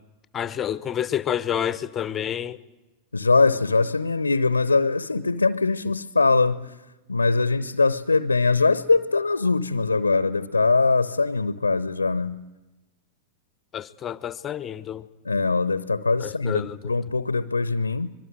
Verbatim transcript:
A Jo- eu conversei com a Joyce também. Joyce, Joyce é minha amiga, mas assim, tem tempo que a gente não se fala, mas a gente se dá super bem. A Joyce deve estar nas últimas agora, deve estar saindo quase já, né? Acho que ela tá saindo. É, ela deve estar quase Acho que saindo. ela Ela entrou um pouco depois de mim.